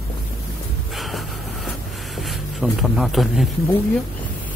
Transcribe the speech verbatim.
Sono tornato nel buio.